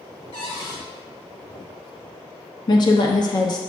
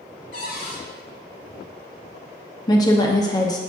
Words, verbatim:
Richard let his head